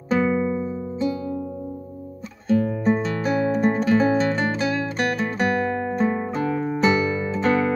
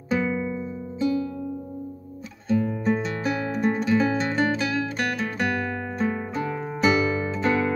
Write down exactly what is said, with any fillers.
(no speech)